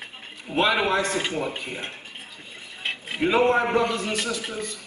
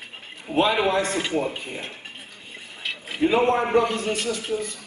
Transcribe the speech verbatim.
Why do I support CARE? You know why, brothers and sisters?